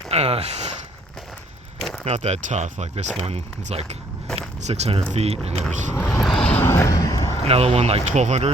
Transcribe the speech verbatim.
uh, not that tough. Like this one is like six hundred feet, and there's another one like twelve hundred.